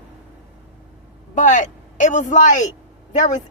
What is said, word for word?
But it was like there was